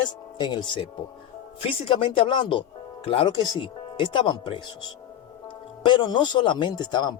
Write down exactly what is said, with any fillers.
en el cepo. Físicamente hablando, claro que sí, estaban presos. Pero no solamente estaban